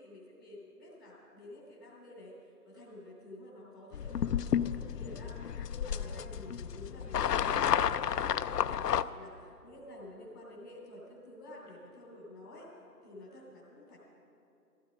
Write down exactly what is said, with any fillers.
mình sẽ biết là biến cái đam mê đấy nó thành một cái thứ mà nó có thể thực hiện ra. Những ngành liên quan đến nghệ thuật các thứ để theo đuổi nó ấy, thì nói thật là cũng phải